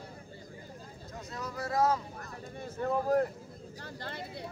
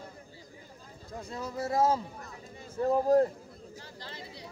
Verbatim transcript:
Sewa beram, sewa be.